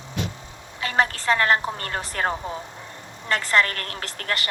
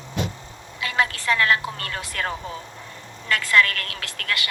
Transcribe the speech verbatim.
ay mag-isa na lang kumilos si Rocco. Nagsariling imbestigasyon